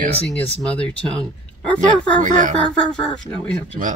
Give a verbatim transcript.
using his mother tongue. Arf, yeah, arf, arf, arf, arf, arf, arf. Now we have to. Well,